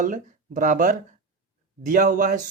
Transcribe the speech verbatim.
बराबर दिया हुआ है